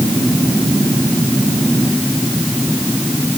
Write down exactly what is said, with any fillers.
(no speech)